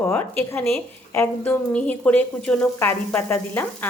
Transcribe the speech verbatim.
পর এখানে একদম মিহি করে কুচনো কারি পাতা দিলাম